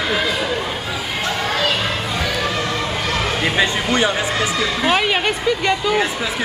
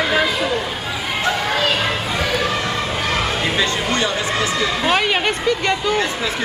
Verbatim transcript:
Dépêchez-vous, il en reste presque plus. Ouais, il en reste plus de gâteau. Il reste presque